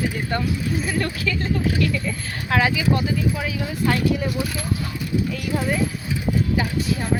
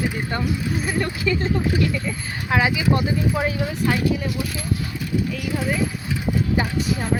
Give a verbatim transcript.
ঘুরতে যেতাম লুকিয়ে লুকিয়ে। আর আজকে কতদিন পরে এইভাবে সাইকেলে বসে এইভাবে যাচ্ছি আমরা